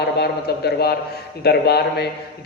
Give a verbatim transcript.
बार बार मतलब दरबार दरबार में